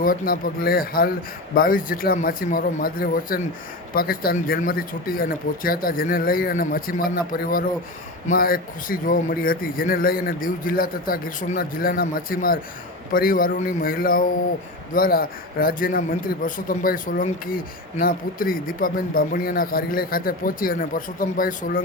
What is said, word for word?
શરૂઆતના પગલે હાલ બાવીસ જેટલા માછીમારો માદરે વતન પાકિસ્તાન જેલમાંથી છૂટી અને પહોંચ્યા હતા, જેને લઈ અને માછીમારના પરિવારોમાં એક ખુશી જોવા મળી હતી, જેને લઈ અને દીવ જિલ્લા તથા ગીર સોમનાથ જિલ્લાના માછીમાર પરિવારોની મહિલાઓ દ્વારા રાજ્યના મંત્રી પરસોત્તમભાઈ સોલંકીના પુત્રી દીપાબેન બાંભણિયાના કાર્યાલય ખાતે પહોંચી અને પરસોત્તમભાઈ સોલંકી